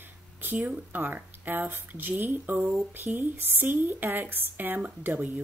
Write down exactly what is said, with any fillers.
Q R F G O P C X M W.